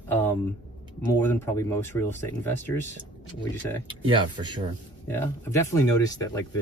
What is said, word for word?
um, more than probably most real estate investors. What would you say? Yeah, for sure. Yeah, I've definitely noticed that like the